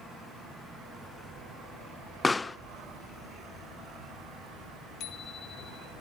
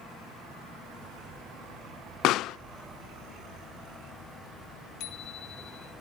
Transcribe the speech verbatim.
(no speech)